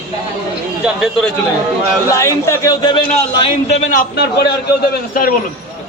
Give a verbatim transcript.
ভেতরে চলে লাইনটা কেউ দেবে না, লাইন দেবেন আপনার পরে আর কেউ দেবেন। স্যার বলুন।